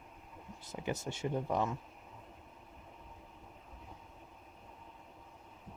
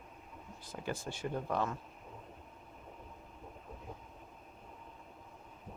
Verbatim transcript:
I guess I should have, um...